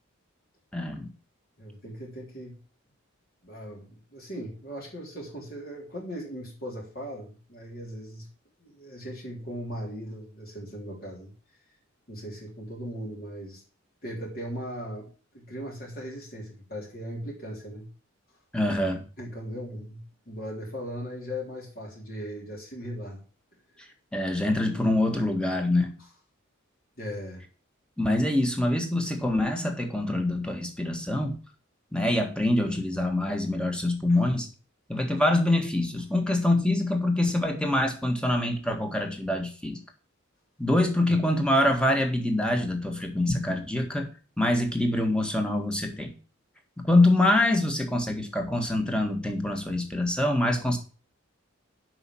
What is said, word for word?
É. É, tem que, tem que, ah, assim, eu acho que os seus conselhos, quando minha, minha esposa fala, aí às vezes a gente, como marido, esse é no meu caso, não sei se com todo mundo, mas tenta ter uma, cria uma certa resistência, que parece que é uma implicância, né? Aham. E quando vê um, um brother falando, aí já é mais fácil de, de assimilar. É, já entra por um outro lugar, né? É, Mas é isso, uma vez que você começa a ter controle da tua respiração, né, e aprende a utilizar mais e melhor seus pulmões, você vai ter vários benefícios. Um, questão física, porque você vai ter mais condicionamento para qualquer atividade física. Dois, porque quanto maior a variabilidade da tua frequência cardíaca, mais equilíbrio emocional você tem. Quanto mais você consegue ficar concentrando o tempo na sua respiração, mais cons-